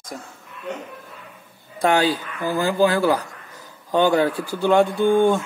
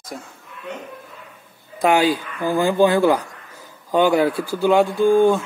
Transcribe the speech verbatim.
Tá aí, vamos, vamos regular. Ó, galera, aqui tô do lado do